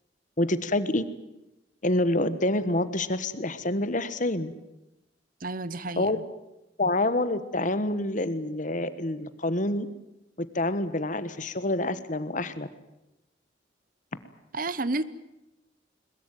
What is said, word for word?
وتتفاجئي إنه اللي قدامِك ما ردّش نفس الإحسان بالإحسان. أيوه دي هو حقيقة. التعامل التعامل ال القانوني والتعامل بالعقل في الشغل ده أسلم وأحلى. أيوه إحنا بن